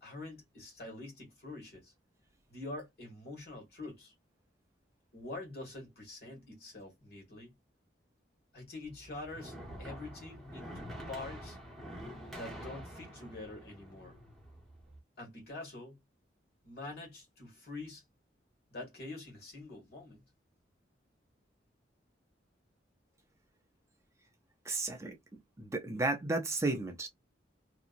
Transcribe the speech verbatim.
aren't stylistic flourishes, they are emotional truths. War doesn't present itself neatly. I think it shatters everything into parts that don't fit together anymore. And Picasso managed to freeze that chaos in a single moment. Cedric, th- that that statement